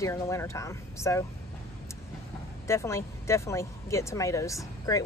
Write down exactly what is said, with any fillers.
during the wintertime. So definitely, definitely get tomatoes. Great